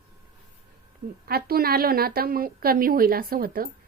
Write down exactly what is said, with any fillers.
आतून आलं ना तर मग कमी होईल असं होतं.